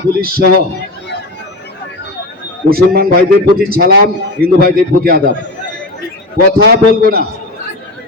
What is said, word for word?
Police সহ মুসলমান ভাইদের প্রতি সালাম, হিন্দু ভাইদের প্রতি আদাব। কথা বলবো না,